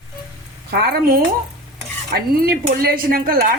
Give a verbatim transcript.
కారము అన్ని పొల్లేసినాక లాస్ట్